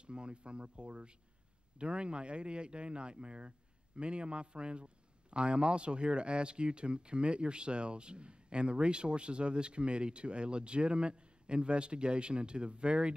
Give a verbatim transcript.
testimony from reporters. During my eighty-eight day nightmare, many of my friends, I am also here to ask you to commit yourselves and the resources of this committee to a legitimate investigation into the very